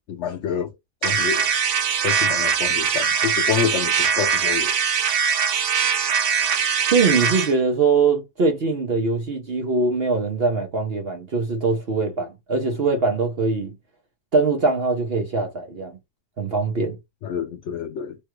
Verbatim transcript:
买一个光热，再去买那光热板，而且光热板也不到处都有。所以你是觉得说，最近的游戏几乎没有人在买光碟版，就是都数位版，而且数位版都可以登录账号就可以下载，这样很方便。对对对。